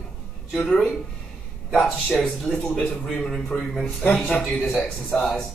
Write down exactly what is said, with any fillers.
Juddery. That just shows a little bit of room for improvement, and you should do this exercise.